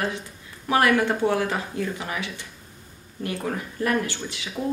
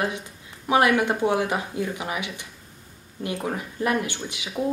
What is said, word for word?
Molemmilta puolilta irtonaiset, niin kuin Lännesuitsissa kuuluu.